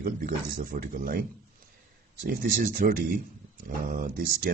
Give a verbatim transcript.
because this is the vertical line. So if this is thirty, uh, this ten